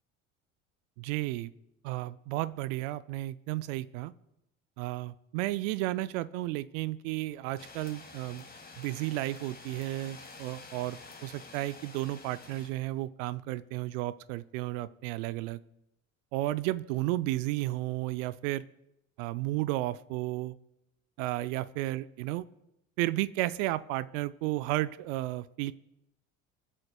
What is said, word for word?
जी, अ, बहुत बढ़िया, आपने एकदम सही कहा। अ, मैं ये जानना चाहता हूँ लेकिन कि आजकल अ, बिज़ी लाइफ़ होती है औ और हो सकता है कि दोनों पार्टनर जो हैं वो काम करते हों, जॉब्स करते हों और अपने अलग-अलग। और जब दोनों बिज़ी हों या फिर अ, मूड ऑफ हो, अ, या फिर यू नो फिर भी कैसे आप पार्टनर को हर्ट अ, फील